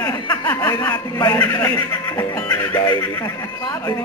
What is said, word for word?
Ayun ang ating violinist. Violinist.